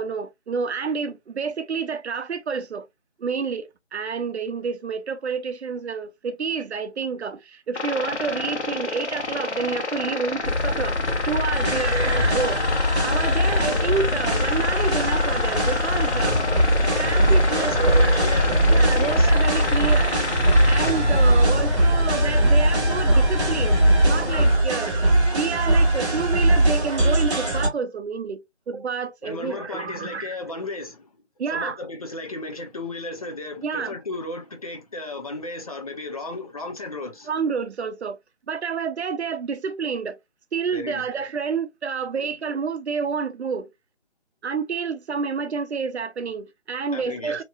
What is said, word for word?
No, no, and uh, basically the traffic also mainly. And in these metropolitan uh, cities, I think uh, if you want to reach in eight o'clock, then you have to leave in six o'clock. Two hours you have to go. Over there, I think uh, one hour is enough for them because uh, traffic is yeah, they are very clear. And uh, also that they are so disciplined. Not like uh, we are like uh, two wheelers, they can go in footpath also mainly. Footpaths, And one every more point is like uh, one ways. Some yeah, of the people, like you mentioned, two wheelers, uh, they yeah. prefer to road to take the one ways or maybe wrong wrong side roads. Wrong roads also. But over there, they are disciplined. Still, the, Very the front uh, vehicle moves, they won't move until some emergency is happening. And agree. Yes. especially